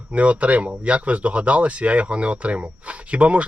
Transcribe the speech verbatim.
не отримав. Як ви здогадалися, я його не отримав. Хіба можливо